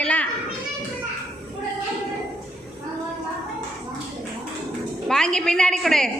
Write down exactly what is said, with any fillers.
வாங்கி பின்னாடி கொடு.